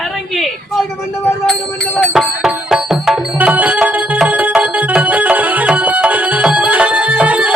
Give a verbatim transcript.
அரங்கி வாழ்க மன்னவர் வாழ்க மன்னவர்